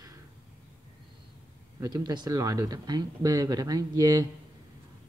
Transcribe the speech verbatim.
Và chúng ta sẽ loại được đáp án B và đáp án D.